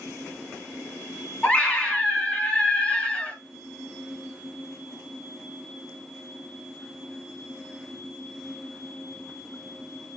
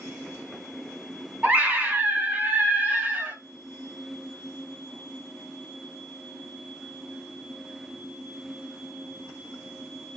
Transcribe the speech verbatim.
(no speech)